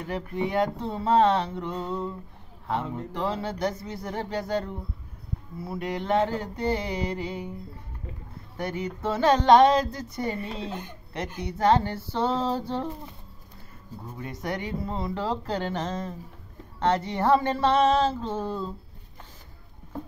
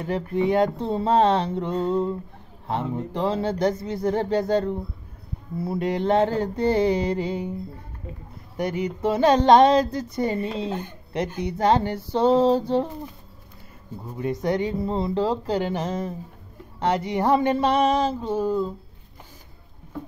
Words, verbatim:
रुपया तू मांग रो हम तो न दस बीस रुपया जरूर मुंडे लार दे रे तरी तो न लाज छेनी कती जान सोजो घुगड़े शरीर मुंडो करना आजी हमने मांगो